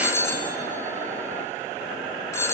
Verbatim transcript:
(no speech)